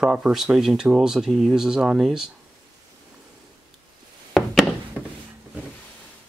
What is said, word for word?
proper swaging tools that he uses on these.